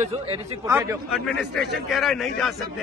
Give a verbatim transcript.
Administration कह रहा है नहीं जा सकते।